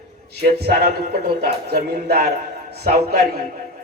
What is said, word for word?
शेतसारा दुप्पट होता, जमीनदार सावकारी